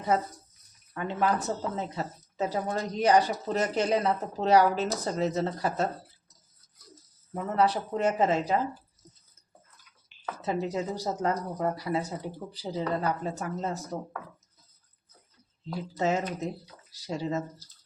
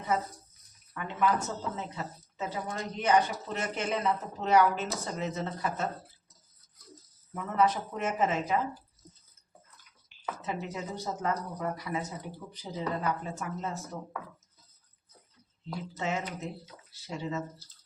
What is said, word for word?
खात आणि माणसं पण नाही खात, त्याच्यामुळे ही अशा पुऱ्या केल्या ना तर पुऱ्या आवडीनं सगळेजण खातात, म्हणून अशा पुऱ्या करायच्या. थंडीच्या दिवसात लाल भोपळा खाण्यासाठी खूप शरीराला आपल्या चांगला असतो, हीट तयार होते शरीरात.